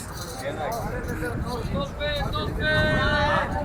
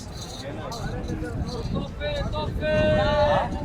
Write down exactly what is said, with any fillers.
Toppe, toppe!